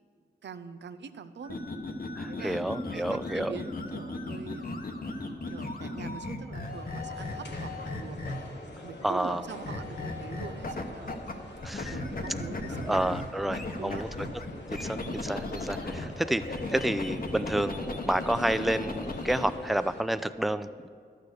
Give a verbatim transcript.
càng càng ít càng tốt ấy. Với cả Hiểu, cái cách hiểu, chế hiểu. biến thì, kiểu, hơi, kiểu, tẻ nhạt một chút, tức là thường họ sẽ ăn hấp hoặc là luộc này, để khi luộc Ờ. xong họ ăn với cái luộc hết sạch đó. Ờ, đúng rồi, mong muốn thưởng thức, chính xác, chính xác, chính xác. Thế thì thế thì bình thường bạn có hay lên kế hoạch hay là bạn có lên thực đơn